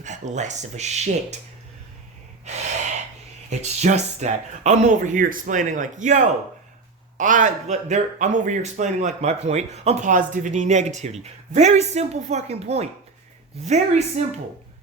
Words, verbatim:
less of a shit. It's just that I'm over here explaining like, yo, I there I'm over here explaining like my point on positivity and negativity. Very simple fucking point. Very simple.